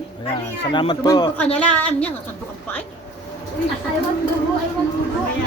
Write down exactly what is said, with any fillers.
Ayan, salamat po. Sumunto ka na lang niya, nasundukan pa ay. I want to go, I want to go.